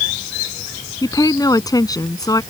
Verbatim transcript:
He paid no attention, so I